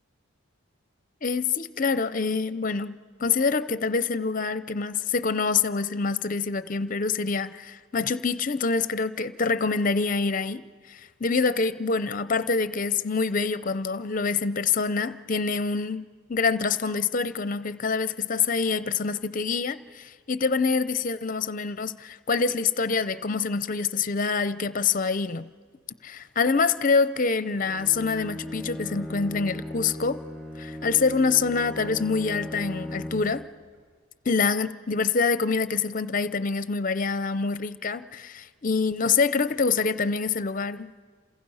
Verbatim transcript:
Eh, sí, claro. Eh, bueno, considero que tal vez el lugar que más se conoce o es el más turístico aquí en Perú sería Machu Picchu, entonces creo que te recomendaría ir ahí, debido a que, bueno, aparte de que es muy bello cuando lo ves en persona, tiene un gran trasfondo histórico, ¿no? Que cada vez que estás ahí hay personas que te guían y te van a ir diciendo más o menos cuál es la historia de cómo se construyó esta ciudad y qué pasó ahí, ¿no? Además, creo que en la zona de Machu Picchu que se encuentra en el Cusco, al ser una zona tal vez muy alta en altura, la diversidad de comida que se encuentra ahí también es muy variada, muy rica. Y no sé, creo que te gustaría también ese lugar.